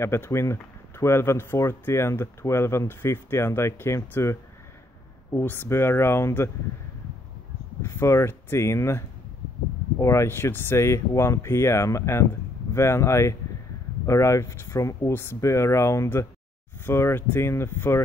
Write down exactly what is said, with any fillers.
yeah, between twelve and forty and twelve and fifty, and I came to Osby around thirteen, or I should say one p m and then I arrived from Osby around thirteen thirty.